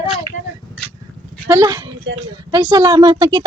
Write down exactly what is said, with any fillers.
Hala. Ay, salamat. Nakita